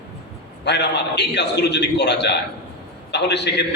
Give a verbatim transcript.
ভাইরা আমার, এই কাজগুলো যদি করা যায় তাহলে সেক্ষেত্রে